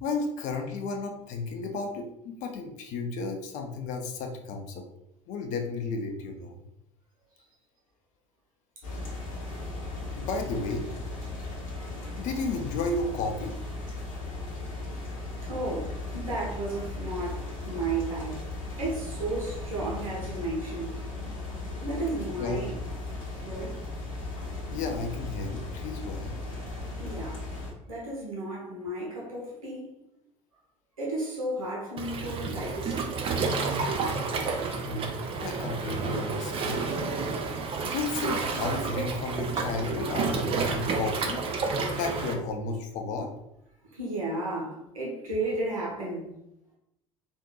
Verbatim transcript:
Well, currently we're not thinking about it, but in future, if something else such comes up, we'll definitely let you know. By the way, did you enjoy your coffee? Oh, that was not my type. It's so strong as you mentioned. That is my Oh, word. yeah, I can hear you. Please go ahead. Yeah, that is not my cup of tea. It is so hard for me to digest. I completely understand. What's a one drink from your childhood coffee that you almost forgot? Yeah, it really did happen.